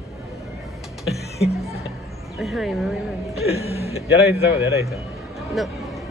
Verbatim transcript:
Ay, me voy a... ¿Ya la viste, Sago? ¿Ya la viste? No.